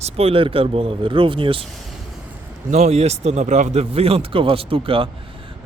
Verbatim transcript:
spoiler karbonowy również. No jest to naprawdę wyjątkowa sztuka.